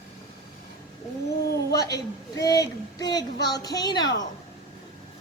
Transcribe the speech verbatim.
Ooh, what a big, big volcano.